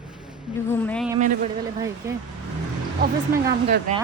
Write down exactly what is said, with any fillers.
जो घूमने हैं, ये मेरे बड़े वाले भाई के ऑफिस में काम करते हैं।